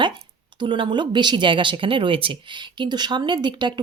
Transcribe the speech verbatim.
তুলনামূলক বেশি জায়গা সেখানে রয়েছে, কিন্তু সামনের দিকটা একটু